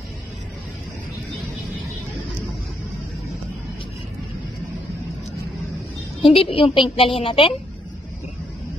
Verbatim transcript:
Hindi yung pink dalhin natin?